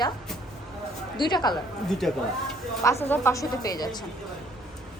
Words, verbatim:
দুইটা কালার দুইটা কালার পাঁচ হাজার পাঁচশোতে পেয়ে যাচ্ছেন।